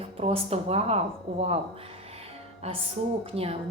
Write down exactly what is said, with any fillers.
Просто вау, вау! А сукня